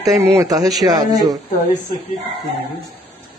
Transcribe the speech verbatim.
Tem muito, tá recheado. Eita, esse aqui que tem, viu?